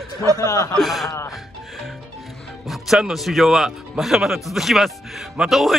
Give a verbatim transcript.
おっちゃんの修行はまだまだ続きます。またお会い